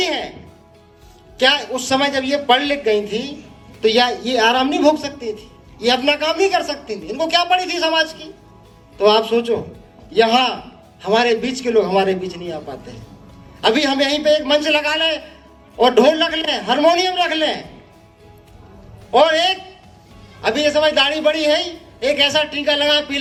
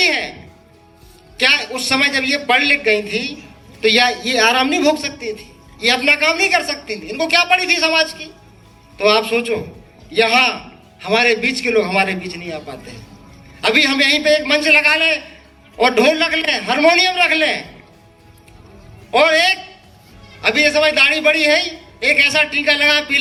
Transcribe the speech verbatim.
है। क्या उस समय जब ये पढ़ लिख गई थी तो या ये आराम नहीं भोग सकती थी, ये अपना काम नहीं कर सकती थी, इनको क्या पड़ी थी समाज की। तो आप सोचो, यहाँ हमारे बीच के लोग हमारे बीच नहीं आ पाते। अभी हम यहीं पे एक मंच लगा लें और ढोल रख लें, हारमोनियम रख लें, और एक अभी ये समय दाढ़ी बड़ी है, एक ऐसा टीका लगा